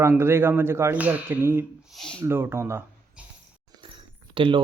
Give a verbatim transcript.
ਰੰਗ ਦੇ ਕੰਮ 'ਚ ਕਾਹਲੀ ਕਰਕੇ ਨਹੀਂ ਲੋਟ ਆਉਂਦਾ ਤੇ ਲੋ